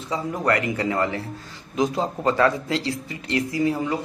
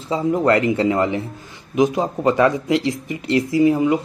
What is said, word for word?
उसका हम लोग वायरिंग करने वाले हैं। दोस्तों आपको बता देते हैं स्प्लिट एसी में हम लोग